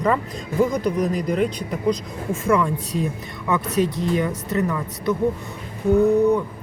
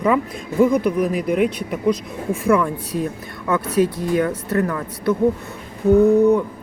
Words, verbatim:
Крам виготовлений, до речі, також у Франції. Акція діє з тринадцятого по